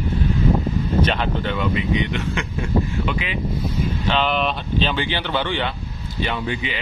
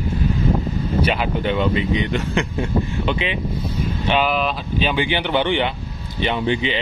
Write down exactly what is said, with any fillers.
Jahat udah bawa B G itu. Oke, okay. uh, yang B G yang terbaru ya, yang B G